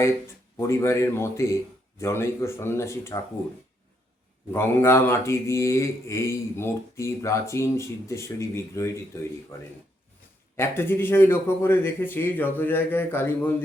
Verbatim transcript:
পরিবারের মতে জনৈক সন্ন্যাসী ঠাকুর গঙ্গা মাটি দিয়ে এই মূর্তি প্রাচীন সিদ্ধেশ্বরী বিগ্রহটি তৈরি করেন। একটা জিনিস আমি লক্ষ্য করে দেখেছি, যত জায়গায় কালী মন্দির